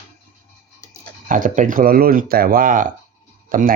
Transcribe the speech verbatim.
อาจจะเป็นคนละรุ่นแต่ว่าตำแหน่ง